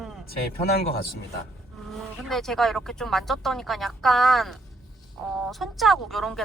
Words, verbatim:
음. 제일 편한 것 같습니다. 음, 근데 제가 이렇게 좀 만졌더니까 약간 어, 손자국 이런 게